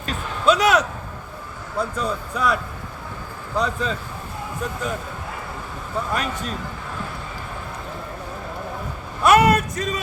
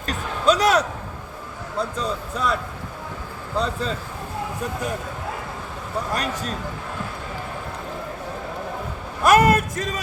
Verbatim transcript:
पन्नास पंचावन्न साठ पासष्ट सत्तर ऐंशी आठ